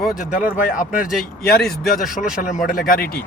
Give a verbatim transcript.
যে দেলোয়ার ভাই আপনার যে ইয়ারিস দুই হাজার ষোলো সালের মডেলের গাড়িটি